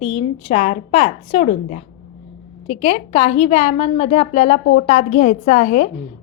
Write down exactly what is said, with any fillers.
तीन चार पाच सोडून द्या. ठीक आहे. काही व्यायामांमध्ये आपल्याला पोट आत घ्यायचं आहे